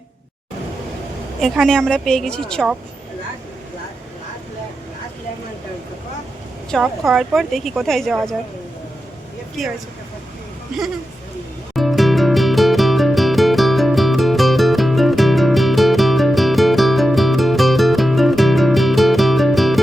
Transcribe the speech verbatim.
এখানে আমরা পেয়ে গেছি চপ। চপ খাওয়ার পর দেখি কোথায় যাওয়া যায়। কি হয়েছে?